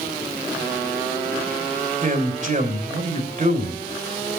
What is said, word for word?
Jim, Jim, what are you doing?